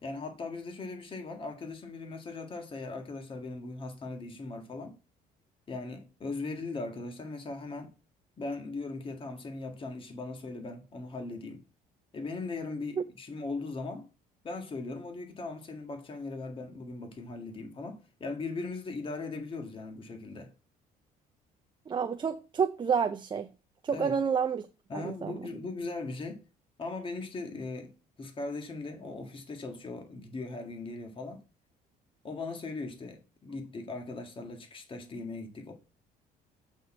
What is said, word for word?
Yani hatta bizde şöyle bir şey var. Arkadaşım biri mesaj atarsa eğer, arkadaşlar benim bugün hastanede işim var falan. Yani özverili de arkadaşlar. Mesela hemen ben diyorum ki ya tamam, senin yapacağın işi bana söyle, ben onu halledeyim. E benim de yarın bir işim olduğu zaman ben söylüyorum. O diyor ki tamam, senin bakacağın yere ver, ben bugün bakayım halledeyim falan. Yani birbirimizi de idare edebiliyoruz yani bu şekilde. Aa, bu çok çok güzel bir şey. Çok Evet. aranılan bir şey aynı Aha, bu, zamanda. bu güzel bir şey. Ama benim işte e, kız kardeşim de o ofiste çalışıyor. Gidiyor her gün, geliyor falan. O bana söylüyor işte, gittik arkadaşlarla çıkışta işte yemeğe gittik.